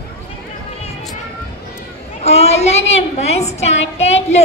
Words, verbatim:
All the numbers started